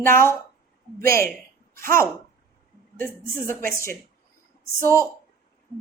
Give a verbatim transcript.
Now, where? How? This, this is a question. So,